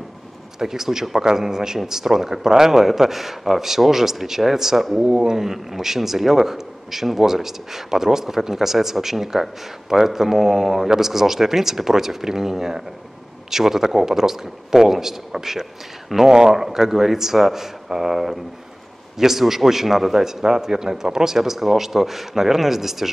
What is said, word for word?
В таких случаях показано значение тестостерона, как правило, это все же встречается у мужчин зрелых, мужчин в возрасте. Подростков это не касается вообще никак. Поэтому я бы сказал, что я в принципе против применения чего-то такого подростками полностью вообще. Но, как говорится, если уж очень надо дать, да, ответ на этот вопрос, я бы сказал, что, наверное, с достижением